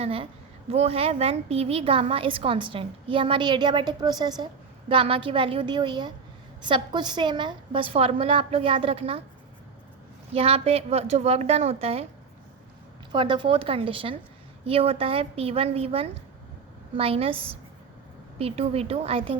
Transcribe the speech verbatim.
है वो है when P V gamma is constant. ये हमारी एडियाबैटिक प्रोसेस है, गामा की वैल्यू दी हुई है, सब कुछ सेम है, बस फार्मूला आप लोग याद रखना। यहाँ पे जो वर्क डन होता है फॉर द फोर्थ कंडीशन ये होता है P one we one minus P to we to. I think